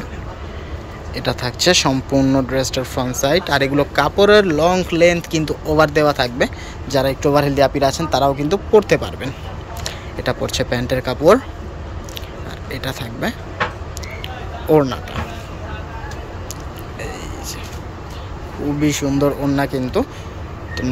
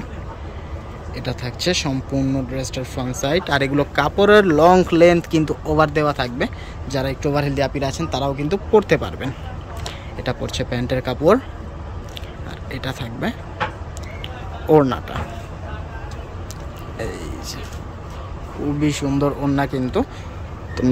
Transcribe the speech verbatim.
এটা থাকছে সম্পূর্ণ ড্রেসটার ফ্রন্ট সাইড। আর এগুলো কাপড়ের লং লেন্থ কিন্তু ওভার দেওয়া থাকবে, যারা একটু ওভার হেলদি আপিরা আছেন তারাও কিন্তু পরতে পারবেন। এটা পড়ছে প্যান্টের কাপড়, আর এটা থাকবে ওড়নাটা। এই যে খুবই সুন্দর ওড়না কিন্তু।